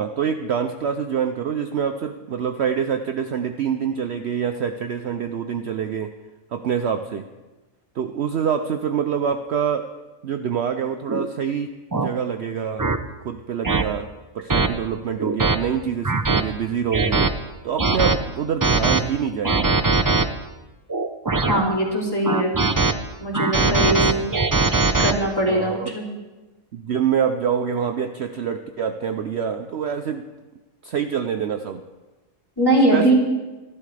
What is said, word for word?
तो एक dance classes join करो जिसमें आप सिर्फ मतलब फ्राइडे सैटरडे संडे तीन दिन चले गए या सैटरडे संडे दो दिन चले गए अपने हिसाब से, तो उस हिसाब से फिर मतलब आपका जो दिमाग है वो थोड़ा सही जगह लगेगा, खुद पे लगेगा, पर्सनैलिटी डेवलपमेंट होगी, आप नई चीज़ें सीखोगे, बिजी रहोगे, तो अपने आप उधर ध्यान ही नहीं जाएगा। हाँ ये तो सही है, मुझे लगता है करना पड़ेगा मुझे। जिम में आप जाओगे वहाँ भी अच्छे अच्छे लड़के आते हैं बढ़िया, तो ऐसे सही चलने देना सब। नहीं स्ट्रेस अभी